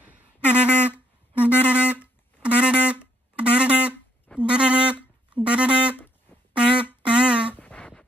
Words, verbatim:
(no speech)